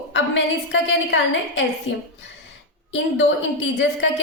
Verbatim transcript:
अब मैंने इसका क्या निकालना है, एलसीएम। इन दो इंटीजर्स का क्या